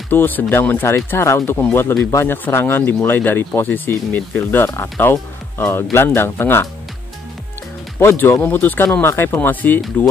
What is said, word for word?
itu sedang mencari cara untuk membuat lebih banyak serangan dimulai dari posisi midfielder atau e, gelandang tengah. Pojo memutuskan memakai formasi dua